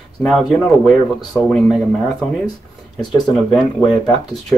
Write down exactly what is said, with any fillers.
So now if you're not aware of what the Soul Winning Mega Marathon is, it's just an event where Baptist Church